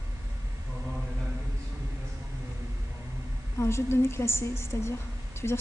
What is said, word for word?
Un jeu de données classé, c'est-à-dire ?